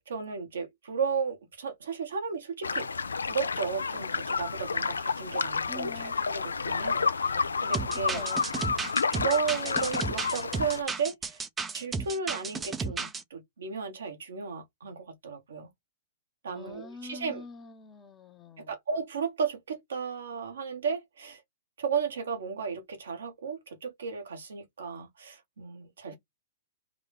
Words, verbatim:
저는 인제 부러 사 사실 사람이 솔직히 부럽죠. 좀 이제 나보다 뭔가 가진 게 많고 잘 살고 있으면. 근데 그게 부러운 거는 부럽다고 표현하되 질투는 아닌 게 좀 또 미묘한 차이 중요한 것 같더라고요. 남의 시샘 아. 약간 '어 부럽다. 좋겠다.' 하는데 저거는 제가 뭔가 이렇게 잘하고 저쪽 길을 갔으니까 음 잘